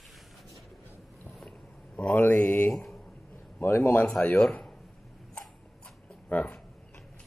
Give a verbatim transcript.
Molly, Molly mau makan sayur? Nah,